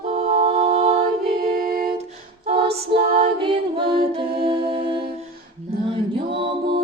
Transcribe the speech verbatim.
Давід, осла він веде, на ньому